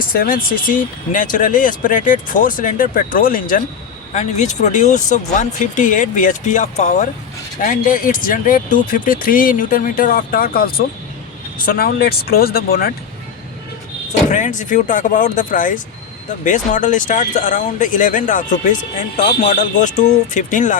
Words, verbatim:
seven c c naturally aspirated four cylinder petrol engine and which produce one hundred fifty-eight b h p of power, and it generate two hundred fifty-three newton meter of torque also. So now let's close the bonnet. So friends, if you talk about the price, the base model starts around eleven lakh rupees and top model goes to fifteen lakh